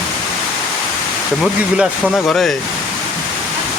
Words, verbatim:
মুরগিগুলো আসবো না ঘরে?